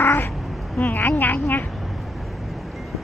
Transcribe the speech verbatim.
Nha nha nha.